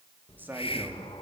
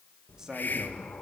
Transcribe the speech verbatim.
Side note.